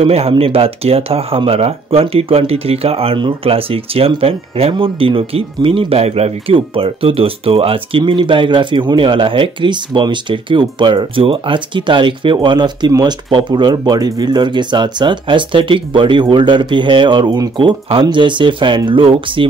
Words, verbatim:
में हमने बात किया था हमारा ट्वेंटी ट्वेंटी थ्री का Arnold classic champion Raymond Dino की मिनी बायोग्राफी के ऊपर। तो दोस्तों आज की मिनी बायोग्राफी होने वाला है क्रिस बमस्टेड के ऊपर, जो आज की तारीख पे one of the most popular body builder के साथ साथ एस्थेटिक बॉडी होल्डर भी है और उनको हम जैसे फैन लोग सी